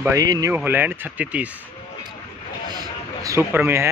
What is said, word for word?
भाई new Holland छत्तीस super में है।